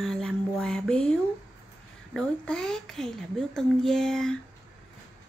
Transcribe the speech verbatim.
làm quà biếu đối tác hay là biếu tân gia